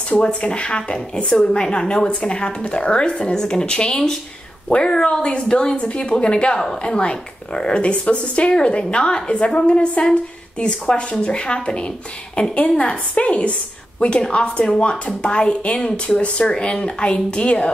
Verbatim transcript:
to what's going to happen. And so we might not know what's going to happen to the earth, and is it going to change? Where are all these billions of people going to go? And like, are they supposed to stay or are they not? Is everyone going to ascend? These questions are happening. And in that space, we can often want to buy into a certain idea